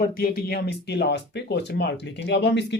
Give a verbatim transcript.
पड़ती है, ठीक है, हम इसके लास्ट पे क्वेश्चन मार्क लिखेंगे। अब हम इसकी